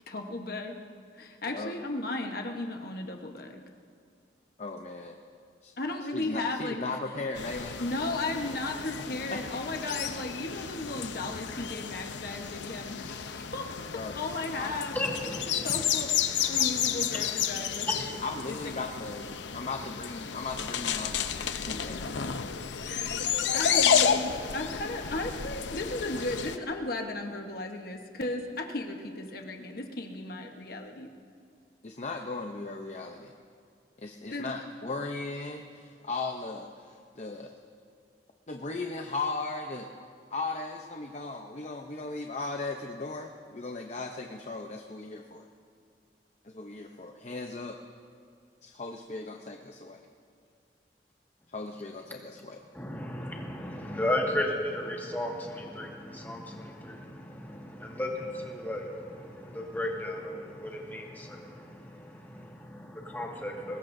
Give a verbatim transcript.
Duffel bag? Actually, uh, I'm lying. I don't even own a duffel bag. Oh, man. I don't really she's have, not, like... She's not prepared, man. No, I'm not prepared. Oh, my God. It's like, you know those little dollar T J Maxx bags that you have? All I have. So reusable grocery bags. I've literally got the... I'm about to bring... I'm about to bring you on. I kind of... Honestly, this is a good... This, I'm glad that I'm verbalizing this, because I can't repeat this ever again. This can't be my reality. It's not going to be our reality. It's it's the, not worrying, all the the the breathing hard, the, all that. It's gonna be gone. We gonna we gonna leave all that to the door. We gonna let God take control. That's what we're here for. That's what we're here for. Hands up. Holy Spirit gonna take us away. Holy Spirit gonna take us away. Yeah, I encourage you to read Psalm twenty-three. Psalm twenty-three, and look into like the breakdown of what it means, like the context of